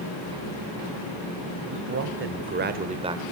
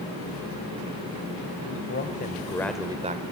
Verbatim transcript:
Rock and gradually back.